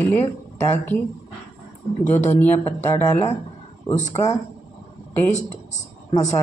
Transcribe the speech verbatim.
लिए, ताकि जो धनिया पत्ता डाला उसका टेस्ट मसाला